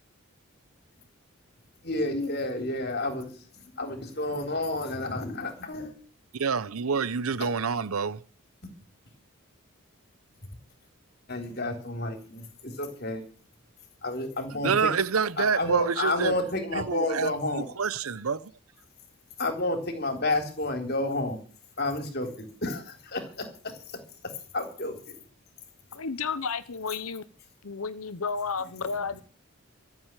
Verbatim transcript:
Yeah, yeah, yeah. I was, I was just going on, and I, I, Yeah, you were. You just going on, bro. and you guys don't like me. It's okay. I was, I'm No, going no, to no, take, it's not I, that, I'm, bro. It's just I'm that going to take my people ball and go asking you home. questions, brother. I'm going to take my basketball and go home. I'm just joking. I'm joking. I do like it when you when you go off, but